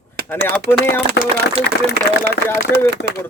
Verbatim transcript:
आणि आपणही आमच्यावर असंच प्रेम ठेवायला अशी आशा व्यक्त करतो.